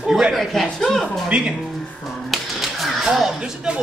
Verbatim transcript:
You ready? Catch. Vegan. Oh, there's a double.